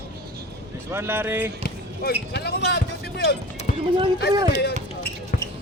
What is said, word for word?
Nice one, Larry. Oy, kala ko ba? Duty mo yun. Hindi mo nyo yun.